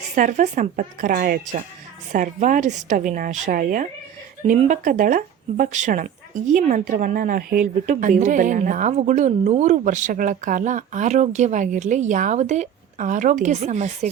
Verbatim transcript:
ಸರ್ವಸಂಪತ್ಕರಾಯ ಚ ಸರ್ವಾರಿಷ್ಟ ವಿನಾಶಾಯ ನಿಂಬಕದಳ ಭಕ್ಷಣಂ. ಈ ಮಂತ್ರವನ್ನು ನಾವು ಹೇಳಿಬಿಟ್ಟು ಬೇವು ನಾವುಗಳು ನೂರು ವರ್ಷಗಳ ಕಾಲ ಆರೋಗ್ಯವಾಗಿರಲಿ, ಯಾವುದೇ ಆರೋಗ್ಯ ಸಮಸ್ಯೆ